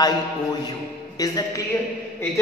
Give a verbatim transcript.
I O U. Is that clear? It